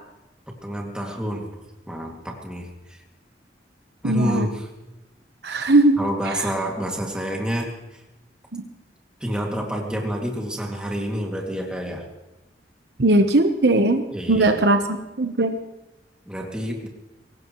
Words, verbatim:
Pertengahan tahun, mantap nih. Iya. Aduh, kalau bahasa bahasa sayanya tinggal berapa jam lagi kesusahan hari ini berarti ya kayak. Iya juga ya. Nggak Iya, kerasa juga. berarti